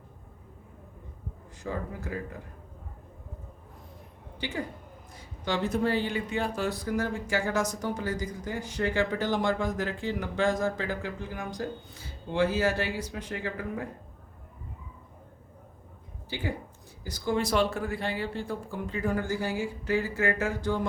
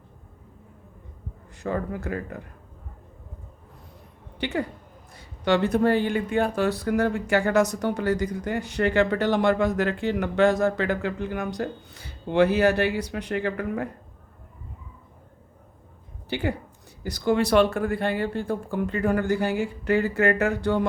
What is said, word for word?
Short में creator, ठीक है। तो अभी तो मैं ये लिख दिया। तो इसके अंदर अभी क्या क्या डाल सकता हूँ पहले देख लेते हैं। शेयर कैपिटल हमारे पास दे रखी है नब्बे हज़ार पेड अप कैपिटल के नाम से, वही आ जाएगी इसमें शेयर कैपिटल में, ठीक है। इसको भी सॉल्व कर दिखाएंगे, फिर तो कंप्लीट होने पर दिखाएंगे। ट्रेड क्रिएटर जो